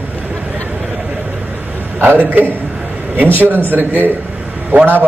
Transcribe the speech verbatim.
அவருக்கு இன்சூரன்ஸ் இருக்கு, போனா